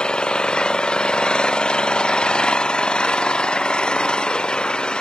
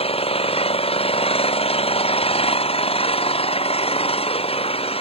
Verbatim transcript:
(no speech)